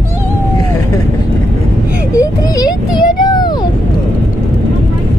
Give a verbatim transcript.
E three eighty ada.